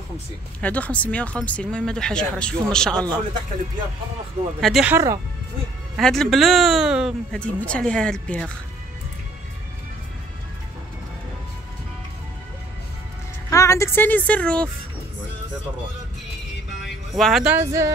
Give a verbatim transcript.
هادو خمسمية وخمسين. المهم هادو حاجه حره، شوفوا ما شاء الله. هادي حره، هاد البلو هادي يموت عليها هاد البيغ. ها عندك ثاني الزروف، وهذا